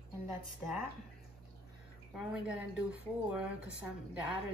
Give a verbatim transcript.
And that's that. We're only gonna do four because some the other